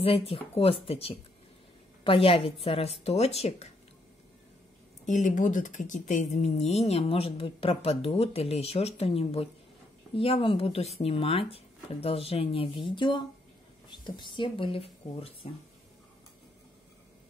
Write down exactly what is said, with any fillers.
Из этих косточек появится росточек или будут какие-то изменения, может быть, пропадут или еще что-нибудь. Я вам буду снимать продолжение видео, чтобы все были в курсе.